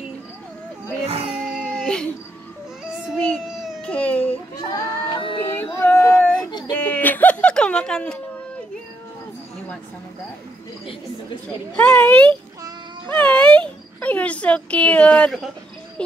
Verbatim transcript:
really sweet cake. Happy birthday! Kumakan. You want some of that? Hi! Hi! You're so cute!